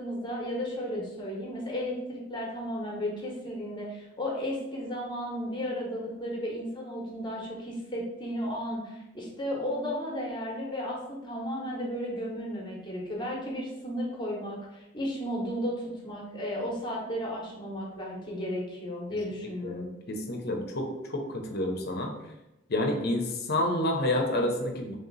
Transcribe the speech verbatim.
Ya da şöyle söyleyeyim, mesela elektrikler tamamen böyle kesildiğinde o eski zaman bir aradalıkları ve insan olduğunu daha çok hissettiğini o an, işte o daha değerli ve aslında tamamen de böyle gömülmemek gerekiyor. Belki bir sınır koymak, iş modunda tutmak, e, o saatleri aşmamak belki gerekiyor diye Kesinlikle. düşünüyorum. Kesinlikle çok çok katılıyorum sana. Yani insanla hayat arasındaki bu